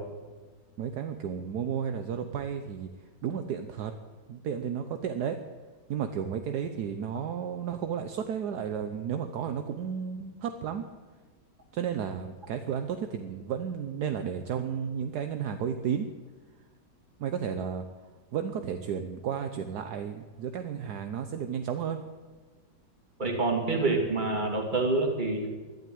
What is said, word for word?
mấy cái mà kiểu Momo hay là ZaloPay thì đúng là tiện thật, tiện thì nó có tiện đấy, nhưng mà kiểu mấy cái đấy thì nó nó không có lãi suất đấy, với lại là nếu mà có thì nó cũng thấp lắm. Cho nên là cái phương án tốt nhất thì vẫn nên là để trong những cái ngân hàng có uy tín. Mày có thể là vẫn có thể chuyển qua chuyển lại giữa các ngân hàng, nó sẽ được nhanh chóng hơn. Vậy còn cái việc mà đầu tư thì